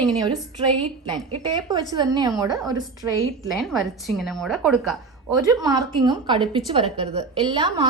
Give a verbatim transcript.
ഇങ്ങനെ ഒരു straight line ഈ ടേപ്പ് വെച്ച് തന്നെ അങ്ങോട്ട് ഒരു സ്ട്രെയിറ്റ് ലൈൻ വരച്ചിങ്ങനെ അങ്ങോട്ട് കൊടുക്കുക. ഒരു മാർക്കിങ്ങും കടുപ്പിച്ച് വരക്കരുത്. എല്ലാ